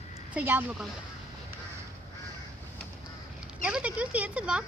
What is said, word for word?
Це яблуко. Я би такі остається два.